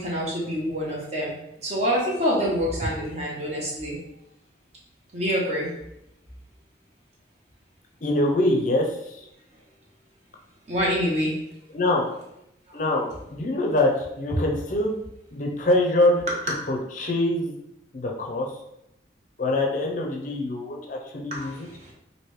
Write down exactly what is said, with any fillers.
can also be one of them. So well, I think all of them works hand in hand, honestly. Do you agree? In a way, yes. Why anyway? Now, now, do you know that you can still be pressured to purchase the course, but at the end of the day, you won't actually use it?